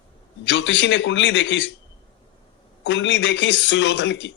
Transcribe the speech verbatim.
ज्योतिषी ने कुंडली देखी, कुंडली देखी सुयोधन की,